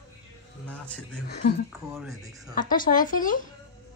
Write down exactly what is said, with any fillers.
না আছে দেখ কি করে দেখছ হাতটা সরাই ফেলি